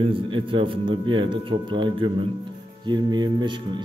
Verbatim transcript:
Denizin etrafında bir yerde toprağa gömün. yirmi yirmi beş gün